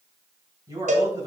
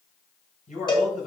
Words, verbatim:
You are both